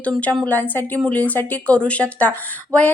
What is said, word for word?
तुमच्या मुलांसाठी मुलींसाठी करू शकता. वया